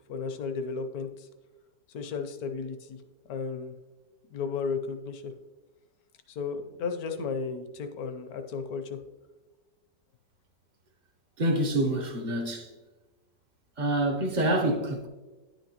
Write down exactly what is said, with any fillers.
for national development, social stability, and global recognition. So that's just my take on arts and culture. Thank you so much for that. Uh, please, I have a quick